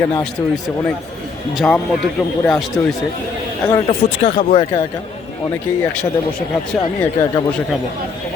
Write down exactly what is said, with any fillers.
এখানে আসতে হয়েছে, অনেক জাম অতিক্রম করে আসতে হয়েছে। এখন একটা ফুচকা খাবো একা একা, অনেকেই একসাথে বসে খাচ্ছে, আমি একা একা বসে খাবো।